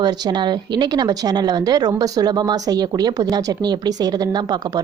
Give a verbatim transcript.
Our channel. இன்னைக்கு நம்ம சேனல்ல வந்து ரொம்ப சுலபமா செய்யக்கூடிய புதினா சட்னி எப்படி செய்யறதுன்னு தான் பார்க்க போறோம்.